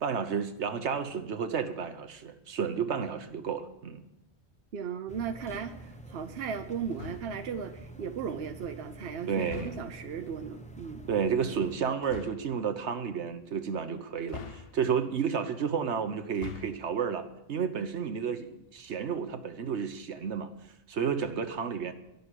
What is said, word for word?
半个小时，然后加入笋之后再煮半个小时，笋就半个小时就够了。嗯，行，那看来好菜要多磨呀，看来这个也不容易做一道菜，要学一个小时多呢。嗯，对，这个笋香味儿就进入到汤里边，这个基本上就可以了。这时候一个小时之后呢，我们就可以可以调味儿了，因为本身你那个咸肉它本身就是咸的嘛，所以说整个汤里边